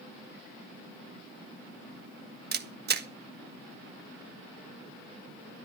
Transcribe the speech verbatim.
(no speech)